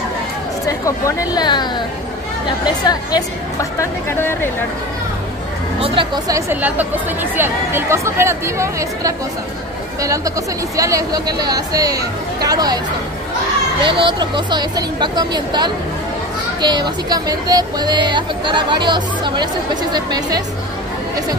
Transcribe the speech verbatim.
Se descompone la, la presa, es bastante caro de arreglar. Otra cosa es el alto costo inicial. El costo operativo es otra cosa. El alto costo inicial es lo que le hace caro a esto. Luego otro costo es el impacto ambiental, que básicamente puede afectar a, varios, a varias especies de peces que se